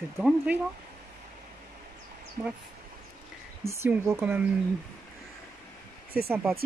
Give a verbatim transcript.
Cette grande grille là. Bref. Ici on voit quand même, c'est sympathique.